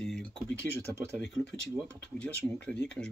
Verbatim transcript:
Et Kubiki, je tapote avec le petit doigt pour tout vous dire sur mon clavier quand je